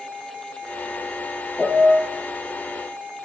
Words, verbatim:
(no speech)